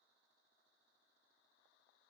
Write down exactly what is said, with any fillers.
(no speech)